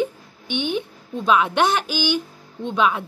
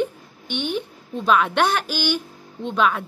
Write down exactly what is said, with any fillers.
اي وبعدها ايه وبعد